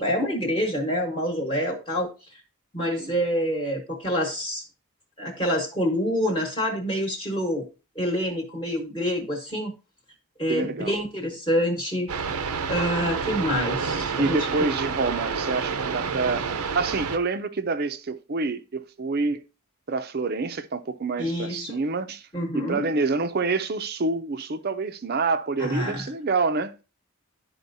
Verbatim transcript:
é uma igreja, né, um mausoléu, tal, mas é com aquelas aquelas colunas, sabe, meio estilo helênico, meio grego, assim, Que é bem legal. interessante. Hã, que mais? E Deixa eu depois de Roma, você acha que dá pra assim, eu lembro que da vez que eu fui, eu fui pra Florença, que tá um pouco mais pra Isso. cima, e pra Uhum. Veneza. Eu não conheço o sul. O sul talvez Nápole ali deve ser Ah. legal, né?